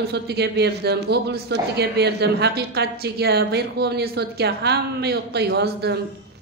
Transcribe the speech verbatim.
sottiga berdim, oblast sottiga berdim, haqiqatchiga, verxovniy sotga hamma yoqqa yozdim.